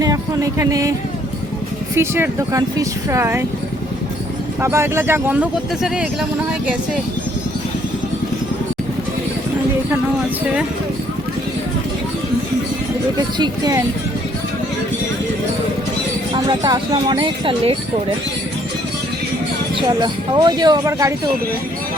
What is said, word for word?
এখন এখানে ফিশের দোকান, ফিশ ফ্রাই। বাবা এগুলা যা গন্ধ করতেছে রে, এগুলা মনে হয় গেছে। এখানেও আছে এদিকে চিকেন। আমরা তো আসলাম অনেকটা লেট করে। চলো, ওই যে আবার গাড়িতে উঠবে।